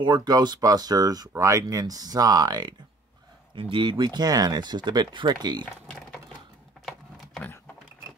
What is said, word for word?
four Ghostbusters riding inside. Indeed we can. It's just a bit tricky.